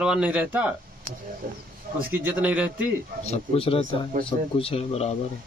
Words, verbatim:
नहीं रहता, उसकी इज्जत नहीं रहती। सब कुछ रहता है, सब कुछ है बराबर है।